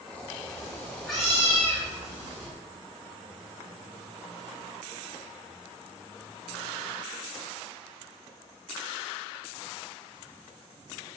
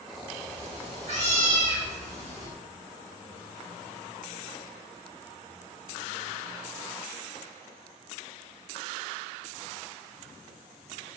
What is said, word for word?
(no speech)